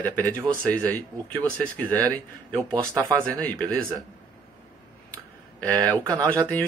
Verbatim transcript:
Depender de vocês aí, o que vocês quiserem, eu posso estar fazendo aí, beleza? É, o canal já tem